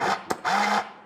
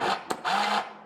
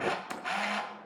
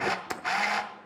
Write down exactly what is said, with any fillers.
(no speech)